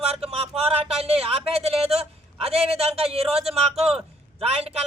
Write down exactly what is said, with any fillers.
వరకు మా పోరాటాన్ని ఆపేది లేదు. అదేవిధంగా ఈరోజు మాకు జాయింట్